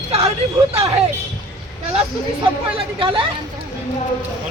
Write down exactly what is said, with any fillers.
कारणीभूत आहे त्याला तुम्ही संपवायला निघाले.